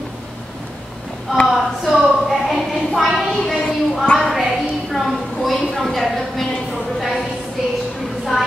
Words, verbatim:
Uh, so, and, and finally, when you are ready from going from development and prototyping stage to design,